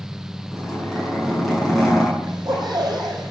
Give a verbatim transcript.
(no speech)